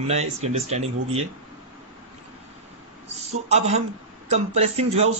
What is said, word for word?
है, इसकी अंडरस्टैंडिंग होगी ये। सो so, अब हम कंप्रेसिंग जो है